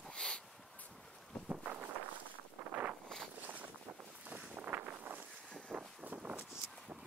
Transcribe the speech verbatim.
(no speech)